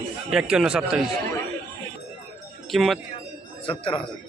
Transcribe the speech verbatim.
एक्क्याण्णव सत्तावीस किंमत सत्तर हजार